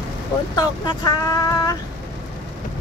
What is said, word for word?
ฝนตกนะคะ